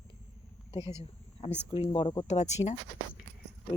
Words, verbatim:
দেখেছো আমি স্ক্রিন বড় করতে পারছি না।